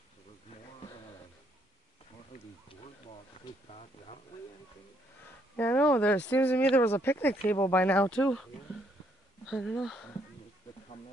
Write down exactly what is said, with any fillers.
There was more, uh, more of these boardwalks back that way, I think. Yeah, I know. There, it seems to me there was a picnic table by now, too. Yeah. I don't know.